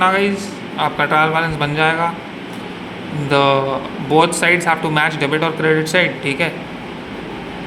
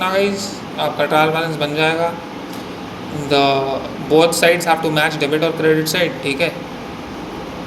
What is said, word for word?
Guys आपका trial balance बन जाएगा। The both sides have to match debit और क्रेडिट साइड, ठीक है।